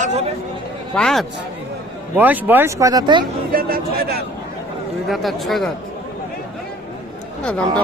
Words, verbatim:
পাঁচ বয়স বয়স কয় দাঁতে? দুই দাঁত আর ছয় দাঁত না দামটা